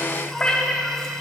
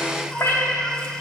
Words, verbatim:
(no speech)